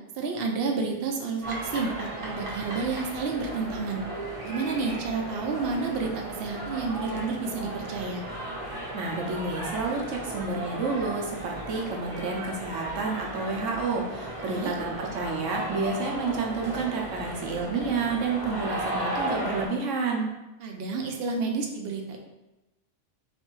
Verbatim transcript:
Sering ada berita soal vaksin atau obat herbal yang saling bertentangan. Gimana nih cara tahu mana berita kesehatan yang benar-benar bisa dipercaya? Nah, begini, selalu cek sumbernya dulu seperti Kementerian Kesehatan atau W H O. Berita Baik, terpercaya biasanya mencantumkan referensi ilmiah dan penjelasannya itu nggak berlebihan. kadang istilah medis di berita